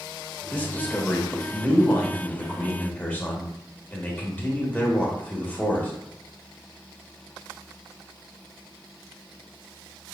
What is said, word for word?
This discovery put new life into the Queen and her son, and they continued their walk through the forest.